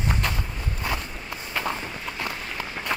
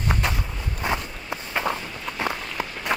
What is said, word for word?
(no speech)